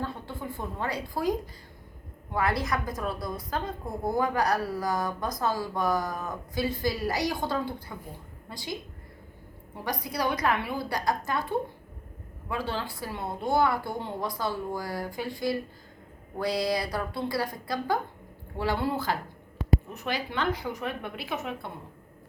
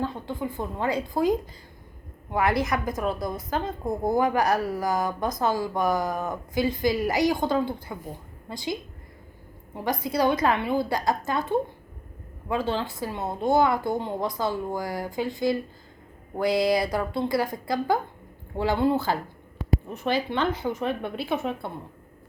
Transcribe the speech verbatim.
احطه في الفرن ورقه فويل وعليه حبه رده والسمك وجواه بقى البصل فلفل اي خضره انتوا بتحبوها ماشي وبس كده. ويطلع اعملوه الدقه بتاعته برضو نفس الموضوع، توم وبصل وفلفل وضربتهم كده في الكبه وليمون وخل وشويه ملح وشويه بابريكا وشويه كمون.